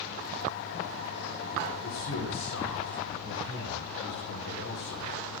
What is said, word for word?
The sewer is soft. The paint is from the hillside.